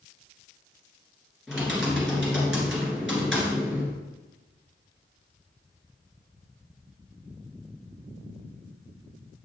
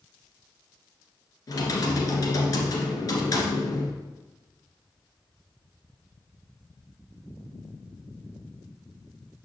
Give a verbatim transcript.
(no speech)